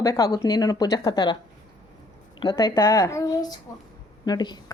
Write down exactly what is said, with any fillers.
ಬೇಕಾಗುತ್ತೆ ನೀನು ಪೂಜಾ ಕತ್ತಾರ ಗೊತ್ತಾಯ್ತಾ ನೋಡಿ.